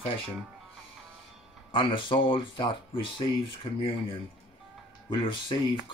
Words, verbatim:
confession, and the soul that receives communion will receive